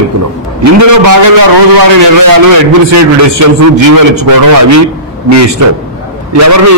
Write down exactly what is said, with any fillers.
ఇందులో భాగంగా రోజువారీ నిర్ణయాలు, అడ్మినిస్ట్రేటివ్ డెసిషన్స్, జీవోలు ఇచ్చుకోవడం అవి మీ ఇష్టం. ఎవరిని